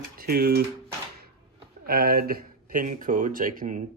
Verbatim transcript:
to add pin codes. I can